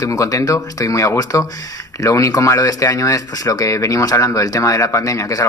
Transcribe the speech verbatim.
Estoy muy contento, estoy muy a gusto. Lo único malo de este año es pues lo que venimos hablando del tema de la pandemia, que es algo